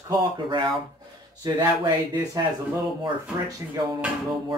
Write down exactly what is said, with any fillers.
caulk around, so that way this has a little more friction going on, a little more